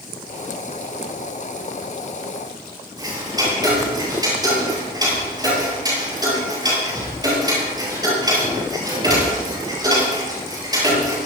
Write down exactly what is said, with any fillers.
(no speech)